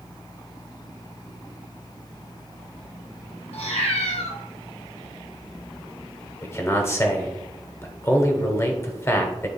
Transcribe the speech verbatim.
We cannot say, but only relate the fact that